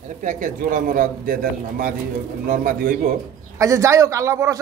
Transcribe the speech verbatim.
Package জোড়া মোড়া দিয়ে দেন, মাদি নর্মাদি হইব। আচ্ছা যাই হোক, আল্লাহ ভরসা।